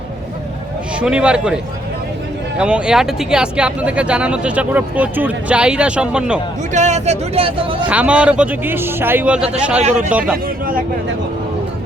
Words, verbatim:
শনিবার করে, এবং এই হাটে থেকে আজকে আপনাদেরকে জানানোর চেষ্টা করবো প্রচুর চাহিদা সম্পন্ন খামার উপযোগী শাহিওয়াল জাতের ষাঁড় গরুর দরদাম।